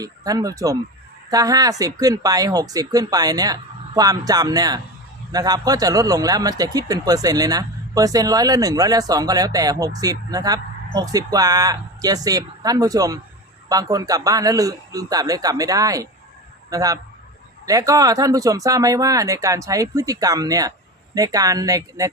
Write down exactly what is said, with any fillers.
ท่านผู้ชมถ้าห้าสิบขึ้นไปหกสิบขึ้นไปเนี่ยความจำเนี่ยนะครับก็จะลดลงแล้วมันจะคิดเป็นเปอร์เซ็นต์เลยนะเปอร์เซ็นต์ร้อยละหนึ่งร้อยละสองก็แล้วแต่หกสิบนะครับหกสิบกว่าเจ็ดสิบท่านผู้ชมบางคนกลับบ้านแล้วลืมลืมกลับเลยกลับไม่ได้นะครับและก็ท่านผู้ชมทราบไหมว่าในการใช้พฤติกรรมเนี่ยในการในใน